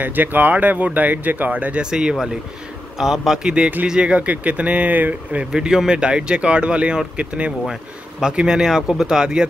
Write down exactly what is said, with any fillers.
Jaccard है वो diet Jaccard है, जैसे ये वाले आप बाकी देख लीजिएगा कि कितने वीडियो में डाइट जैकार्ड वाले हैं और कितने वो हैं। बाकी मैंने आपको बता दिया